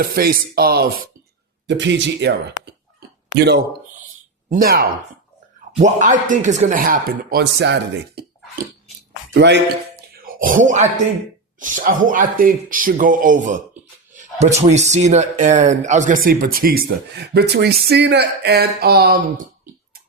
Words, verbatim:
the face of the P G era. You know, now, what I think is going to happen on Saturday, right? Who I think, who I think should go over between Cena and I was going to say Batista, between Cena and um